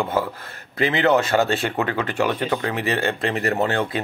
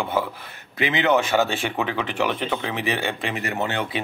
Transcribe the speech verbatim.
প্রেমীরাও সারা দেশের কোটি কোটি চলচ্চিত্র প্রেমীদের প্রেমীদের মনেও